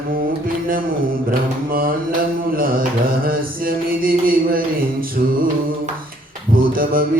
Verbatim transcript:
భిన్నము బ్రహ్మాండముల రహస్యమిది వివరించు భూత భవి